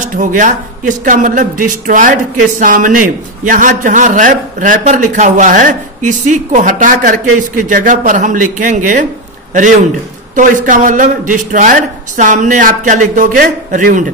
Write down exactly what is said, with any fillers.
हो गया, इसका मतलब डिस्ट्रॉयड के सामने यहाँ जहाँ रैप रैपर लिखा हुआ है इसी को हटा करके इसकी जगह पर हम लिखेंगे रिउंड। तो इसका मतलब डिस्ट्रॉयड, सामने आप क्या लिख दोगे, रिउंड।